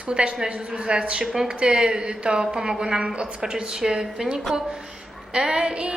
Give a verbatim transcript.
Skuteczność za trzy punkty, to pomogło nam odskoczyć w wyniku. I